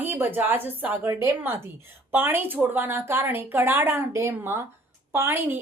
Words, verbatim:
બજાજ સાગર ડેમમાંથી પાણી છોડવાના કારણે કડાણા ડેમમાં પાણીની